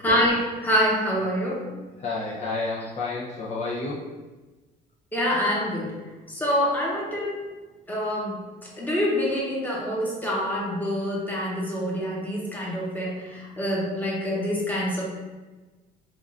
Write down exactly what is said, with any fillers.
Hi, hi, how are you? Hi, hi, I'm fine. So, how are you? Yeah, I'm good. So I want to, um, do you believe in the all the star birth and the zodiac, these kind of, uh, uh, like uh, these kinds of?